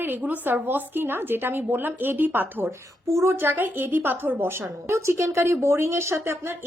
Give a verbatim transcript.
এগুলো সারভস্কি না, যেটা আমি বললাম এডি পাথর, পুরো জায়গায় এডি পাথর বসানো। চিকেন কারি বোরিং এর সাথে আপনার